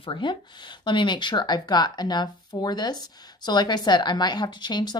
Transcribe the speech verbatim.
for him. Let me make sure I've got enough for this. So like I said, I might have to change some